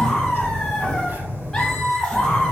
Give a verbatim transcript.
(no speech)